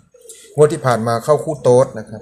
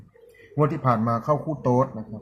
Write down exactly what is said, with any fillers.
งวดที่ผ่านมาเข้าคู่โต๊ดนะครับ